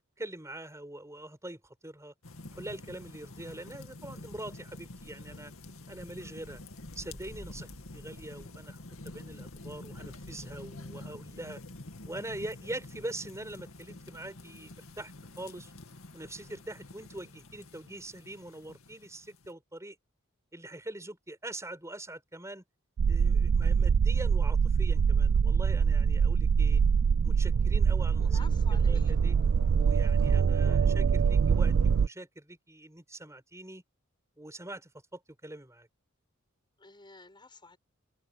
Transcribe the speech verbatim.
اتكلم معاها و وأطيب خاطرها، وأقول لها الكلام اللي يرضيها، لأنها زي طبعًا دي مراتي حبيبتي يعني أنا أنا ما ليش غيرها، صدقيني نصيحتِك دي غالية وأنا حاططها بعين الاعتبار وهانفذها وهاقول لها، وأنا ي يكفي بس إن أنا لمّا اتكلمت معاكِ ارتحت خالص ونفسيتي ارتاحت وأنتِ وجهتيني التوجيه السليم ونورتِ لي السكة والطريق اللي هيخلّي زوجتي أسعد وأسعد كمان آآ م ماديًا وعاطفيًا كمان، والله أنا يعني أقول لِك إيه، متشكرين أوي على نصيحتِك العفو على الغالية إيه؟ دي، ويعني أنا شاكر ليكِ وقتِك وشاكر ليكِ إن أنتِ سمعتيني وسمعتِ فضفضتي وكلامي معاكِ. آآ العفو على